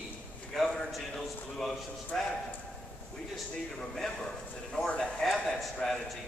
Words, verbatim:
to Governor Jindal's Blue Ocean strategy. We just need to remember that in order to have that strategy,